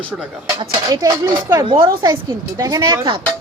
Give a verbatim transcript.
দুশো টাকা। আচ্ছা এটা এগুলো স্কয়ার বড় সাইজ কিন্তু দেখেন এক হাত